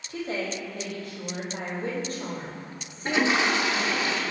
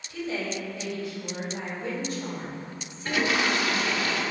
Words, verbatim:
Connect with making sure by a written charm, sealed with secrecy.